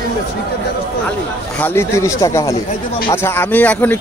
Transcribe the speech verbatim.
হালি তিরিশ টাকা হালি। আচ্ছা, আমি এখন